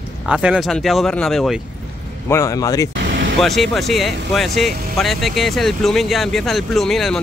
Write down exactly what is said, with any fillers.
hacen el Santiago Bernabéu hoy. Bueno, en Madrid. Pues sí, pues sí, ¿eh? Pues sí, parece que es el plumín, ya empieza el plumín, el